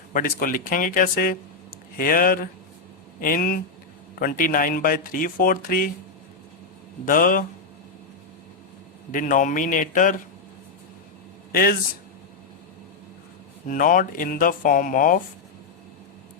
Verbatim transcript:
but इसको लिखेंगे कैसे, here in twenty nine by three four three the denominator is not in the form of